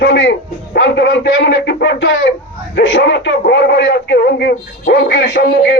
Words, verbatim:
জমি টানতে টানতে এমন একটি পর্যায়ে যে সমস্ত ঘর বাড়ি আজকে হুমকির সম্মুখীন